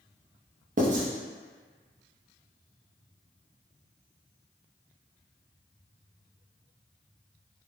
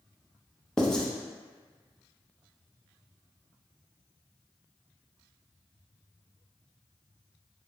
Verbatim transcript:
(no speech)